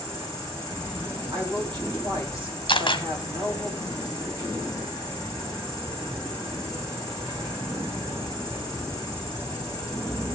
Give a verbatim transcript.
I wrote you twice, but have no hope.